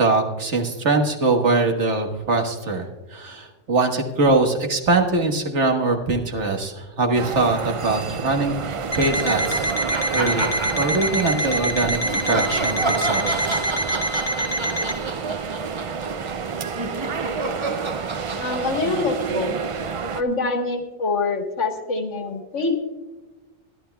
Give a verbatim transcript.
TikTok since trends go viral faster. Once it grows, expand to Instagram or Pinterest. Have you thought about running paid ads early or waiting until organic traction picks up? Um, a little of both, organic for testing and paid